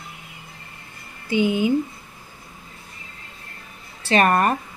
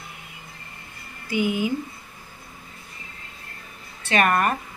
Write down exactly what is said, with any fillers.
तीन चार